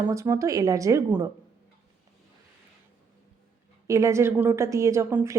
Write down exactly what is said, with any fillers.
চামচ মতো এলাচের গুঁড়ো। এলাচের গুঁড়োটা দিয়ে যখন